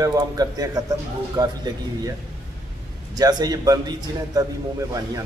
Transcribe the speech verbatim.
वो हम करते हैं ख़त्म। भूख काफ़ी लगी हुई है, जैसे ये बन रही थी ना तभी मुंह में पानी आ